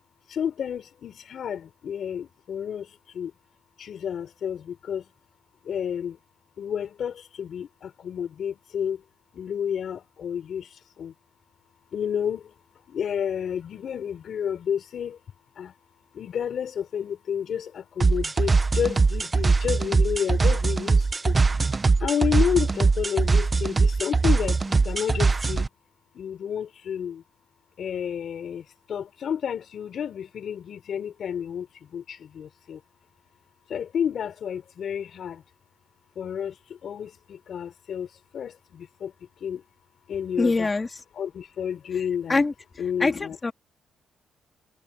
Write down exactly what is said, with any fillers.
Sometimes it's hard uh, for us to choose ourselves because um, we were taught to be accommodating, loyal, or useful. You know, uh, the way we grew up, they say, ah, regardless of anything, just accommodate, just do this, just be loyal, just be useful. And when you look at all of these things, it's something that you cannot just see. You would want to uh, stop. Sometimes you just be feeling guilty anytime you want to go choose yourself. So I think that's why it's very hard for us to always pick ourselves first before picking any other Yes. or before doing that. And I Any think that. some